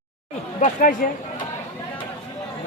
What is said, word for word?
দশ খাইছে